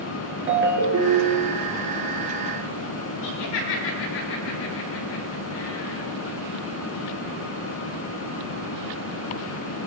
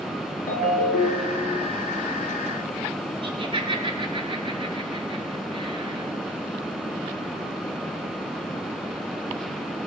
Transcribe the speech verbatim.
(no speech)